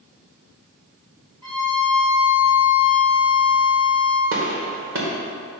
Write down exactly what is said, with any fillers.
(no speech)